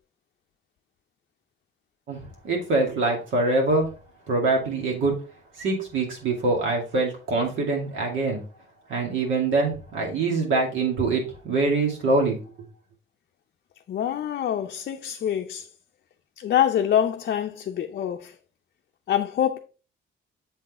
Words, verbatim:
It felt like forever, probably a good six weeks before I felt confident again, and even then I eased back into it very slowly. Wow, six weeks. That's a long time to be off. I'm hope